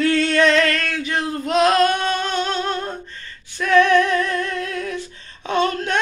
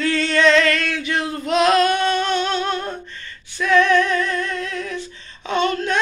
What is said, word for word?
The angels' voices all night.